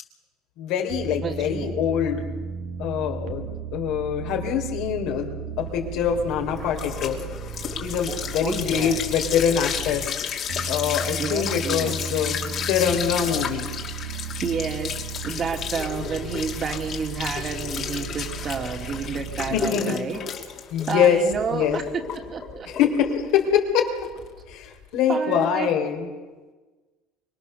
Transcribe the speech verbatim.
very like very old. Uh, uh, have you seen uh, a picture of Nana Patekar? He's a very great veteran actor. Uh, I think it was uh, Tiranga movie. Yes, that uh, when he's banging his hand and he's just uh, giving the dialogue, right? I Yes, know. yes. Like I know. why?